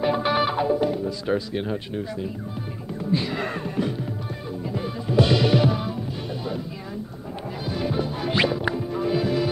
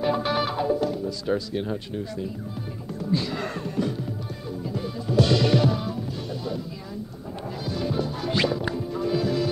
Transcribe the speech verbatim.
The Starsky and Hutch news theme.